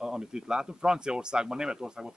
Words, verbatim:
amit itt látunk. Franciaországban, Németországban